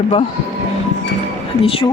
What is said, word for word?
Нічого.